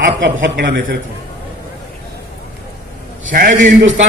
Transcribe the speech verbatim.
आपका बहुत बड़ा नेतृत्व है। शायद ही हिंदुस्तान